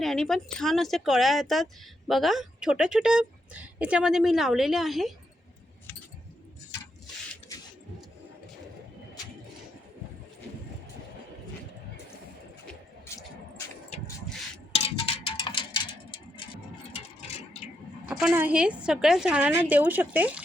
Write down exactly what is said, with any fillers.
याने पण छान असे कळ्या येतात बघा, छोट्या छोट्या याच्यामध्ये मी लावलेले आहे। आपण हे सगळ्या झाडांना देऊ शकते।